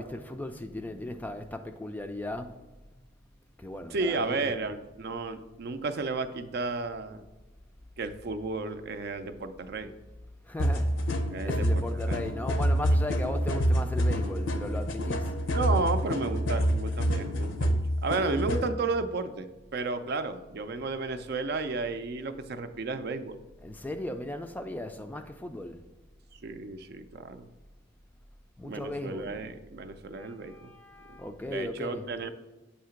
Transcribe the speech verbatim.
El fútbol sí tiene, tiene esta, esta peculiaridad que bueno. Sí, a ver, no, nunca se le va a quitar que el fútbol es el deporte rey. Es el deporte rey, ¿no? Bueno, más allá de que a vos te guste más el béisbol, pero lo admitís. No, pero me gusta el fútbol también. A ver, a mí me gustan todos los deportes, pero claro, yo vengo de Venezuela y ahí lo que se respira es béisbol. ¿En serio? Mira, no sabía eso, más que fútbol. Sí, sí, claro. Mucho Venezuela béisbol. Es, Venezuela es el béisbol. Okay, de hecho, okay. tenemos,